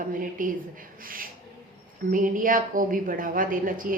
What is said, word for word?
Communities media को भी बढ़ावा देना चाहिए।